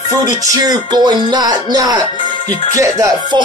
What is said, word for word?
through the tube going, nah, nah. You get that